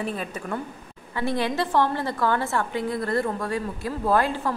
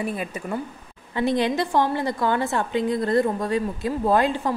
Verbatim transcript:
நீங்கள் எடுத்துக்கணும். நீங்கள் எந்த ஃபார்மில் இந்த கார்னை சாப்பிட்றீங்கிறது ரொம்பவே முக்கியம். Boiled form